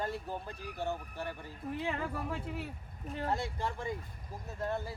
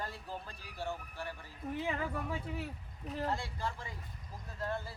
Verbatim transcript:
ખાલી ગોમમાં ચીવી કરાવ કરે પરી તું એ હવે ગોમમાં ચીવી ખાલી કર પરી કોકને દલાલ લઈ